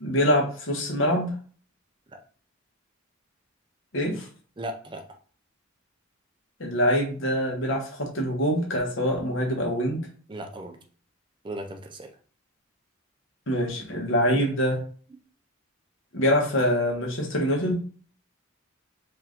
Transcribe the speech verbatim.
بيلعب في نص الملعب. لا. ايه؟ لا لا. اللعيب ده بيلعب في خط الهجوم كسواء مهاجم او وينج. لا برضه. ولا تلات أسئلة. ماشي، اللعيب ده بيلعب في مانشستر يونايتد.